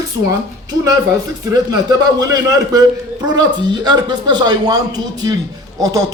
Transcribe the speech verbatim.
six one two nine five six three eight nine tẹ́ bá wọlé iná ẹ rí pé product yìí ẹ rí pé special one two three ọ̀tọ̀ọ̀tọ̀.